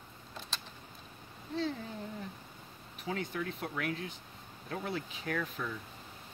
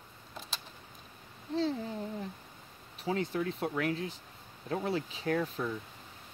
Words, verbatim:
eh, twenty, thirty foot ranges. I don't really care for